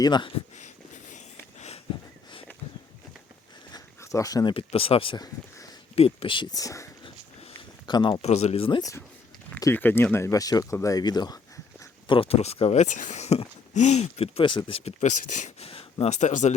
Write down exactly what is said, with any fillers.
Хто ще не підписався, підпишіться. Канал про залізницю. Кілька днів навіть бачу, викладає відео про Трускавець. Підписуйтесь, підписуйтесь. У нас теж залізниця.